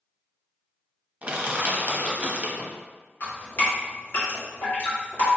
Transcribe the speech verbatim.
(no speech)